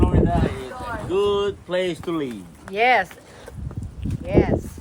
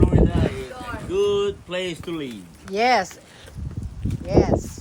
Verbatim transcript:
Florida is a good place to live. Yes. Yes.